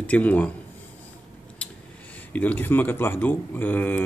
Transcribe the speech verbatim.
témoin. اذا كيف ما كتلاحظوا